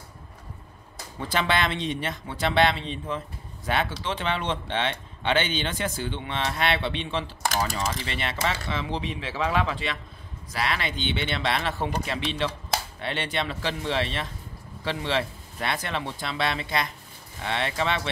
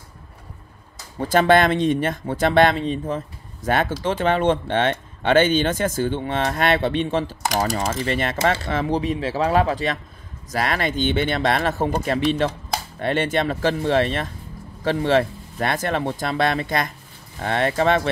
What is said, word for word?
một trăm ba mươi nghìn nhá, một trăm ba mươi nghìn thôi. Giá cực tốt cho bác luôn. Đấy. Ở đây thì nó sẽ sử dụng hai quả pin con thỏ nhỏ, thì về nhà các bác uh, mua pin về các bác lắp vào cho em. Giá này thì bên em bán là không có kèm pin đâu. Đấy, lên cho em là cân mười nhá. Cân mười, giá sẽ là một trăm ba mươi k. Đấy, các bác về